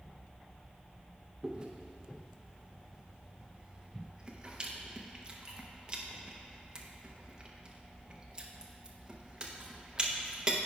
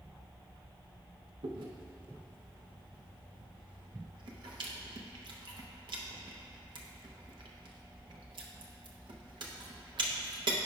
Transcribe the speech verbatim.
(no speech)